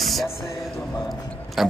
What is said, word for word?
A